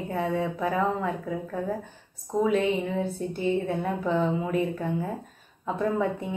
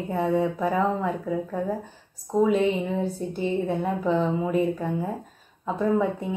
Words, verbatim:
அதை பரவாமல் இருக்கிறதுக்காக ஸ்கூலு யூனிவர்சிட்டி இதெல்லாம் இப்போ மூடி இருக்காங்க. அப்புறம் பார்த்திங்க